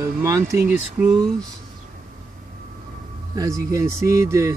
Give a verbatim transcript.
mounting screws. As you can see, the